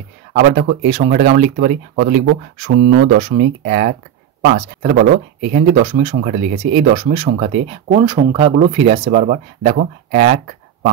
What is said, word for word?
আবার দেখো এই সংখ্যাটাকে আমরা লিখতে পারি, কত লিখবো, শূন্য দশমিক এক পাঁচ। তাহলে বলো এখানে যে দশমিক সংখ্যাটা লিখেছি এই দশমিক সংখ্যাতে কোন সংখ্যাগুলো ফিরে আসছে বারবার, দেখো এক